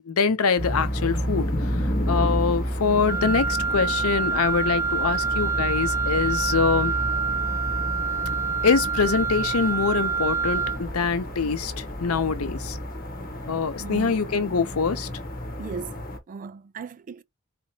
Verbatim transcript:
then try the actual food. Uh, for the next question, I would like to ask you guys is um, is presentation more important than taste nowadays? Uh, Sneha, you can go first. Yes, uh, I f- it